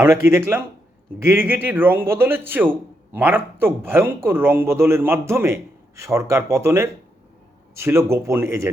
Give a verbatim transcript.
আমরা কি দেখলাম? গিরগিটির রং বদলের চেয়েও মারাত্মক ভয়ঙ্কর রং বদলের মাধ্যমে সরকার পতনের ছিল গোপন এজেন্ডা।